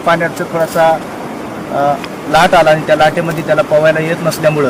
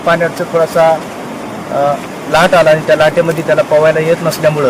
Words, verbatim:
पाण्याचा थोडासा लाट आला आणि त्या लाटेमध्ये त्याला पोवायला येत नसल्यामुळं